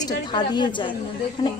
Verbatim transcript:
হারিয়ে যায়। মানে